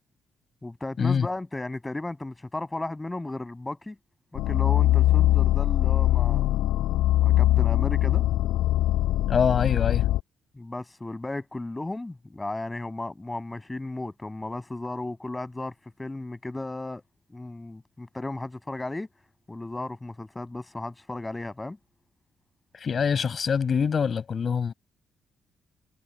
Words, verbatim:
وبتاعت ناس امم. بقى انت يعني تقريبا انت مش هتعرف ولا واحد منهم غير باكي. باكي اللي هو وينتر سولجر ده اللي هو مع مع كابتن امريكا ده. اه، ايوه ايوه. بس والباقي كلهم يعني هما مهمشين موت. هما بس ظهروا كل واحد ظهر في فيلم كده. مم، تقريبا محدش اتفرج عليه. واللي ظهروا في مسلسلات بس محدش اتفرج عليها، فاهم. في اي شخصيات جديدة ولا كلهم؟